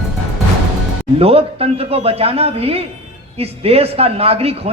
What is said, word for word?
लोकतंत्र को बचाना भी इस देश का नागरिक होना